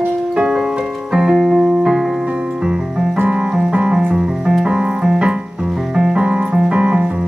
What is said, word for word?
(no speech)